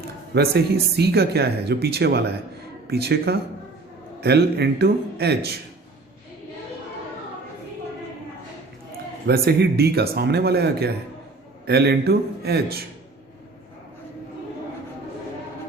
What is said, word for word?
वैसे ही सी का क्या है, जो पीछे वाला है, पीछे का L इंटू एच। वैसे ही डी का सामने वाले का क्या है, L इंटू एच।